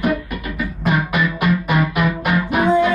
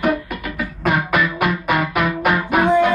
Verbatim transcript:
(no speech)